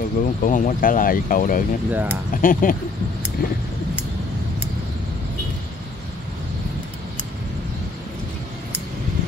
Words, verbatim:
Cũng, cũng không có trả lời gì cầu được nữa. Dạ.